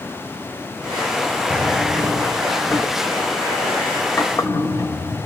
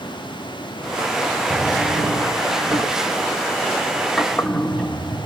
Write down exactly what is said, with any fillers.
(no speech)